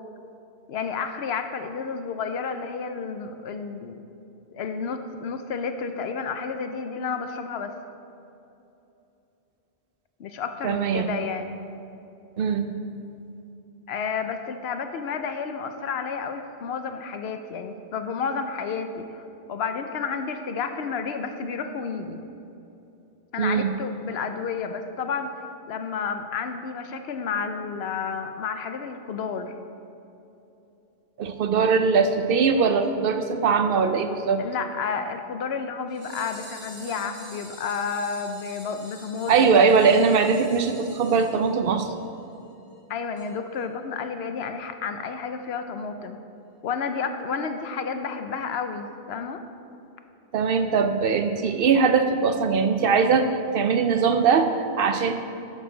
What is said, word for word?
يعني اخري عارفه الازازه الصغيره اللي هي ال... ال... النص نص لتر تقريبا او حاجه زي دي دي اللي انا بشربها بس، مش اكتر من كده تمام. يعني. امم. آه بس التهابات المعده هي اللي مؤثره عليا قوي في معظم الحاجات، يعني في في معظم حياتي. وبعدين كان عندي ارتجاع في المريء بس بيروح ويجي، انا عالجته امم. بالادويه بس طبعا لما عندي مشاكل مع ال- مع الحاجات الخضار. الخضار السوتيه ولا الخضار بصفة عامة ولا ايه بالظبط؟ لا الخضار اللي هو بيبقى بتغذية، بيبقى ب- ايوه بطماطم. ايوه، لان معدتك مش هتتقبل الطماطم اصلا. ايوه يا دكتور البطن قال لي بعيدي عن ح- عن اي حاجه فيها طماطم، وانا دي أكتر وانا دي حاجات بحبها قوي، فاهمه. تمام. طب انتي ايه هدفك اصلا؟ يعني انتي عايزة تعملي النظام ده عشان